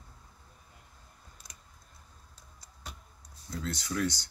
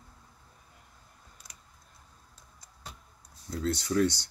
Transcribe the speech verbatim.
Maybe it's freeze.